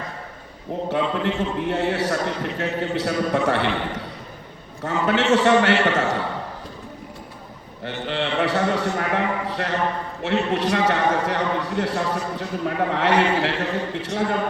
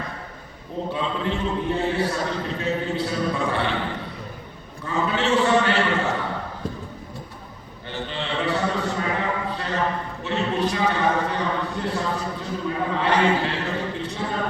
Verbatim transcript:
वो कंपनी को B I S certificate के विषय में पता ही नहीं था, कंपनी को सब नहीं पता था। बरसात से मैडम से वही पूछना चाहते थे और इसलिए सबसे पूछे तो मैडम आए ही नहीं, क्योंकि पिछला जब